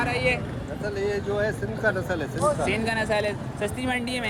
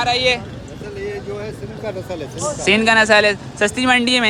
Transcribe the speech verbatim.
आ रहा है ये नस्ल, ये जो है सिंध का नस्ल है। सिंध का नस्ल है, सस्ती मंडी है।